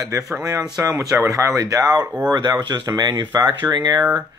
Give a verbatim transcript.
differently on some, which I would highly doubt, or that was just a manufacturing error.